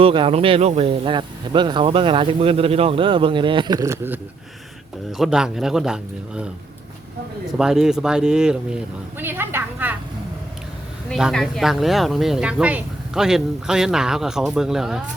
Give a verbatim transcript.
ลูกเอาน้องแม่ลูกไปแล้วกันเบิ้งเขาว่าเบิ้งอะไรจากมือนะพี่น้องเด้อเบิ้งไงเนี่ยคนดังไงนะคนดังเนี่ยสบายดีสบายดีน้องเมย์วันนี้ท่านดังค่ะดังดังแล้วน้องเมย์ลงเขาเห็นเขาเห็นหนาเขากับเขาว่าเบิ้งแล้วนะ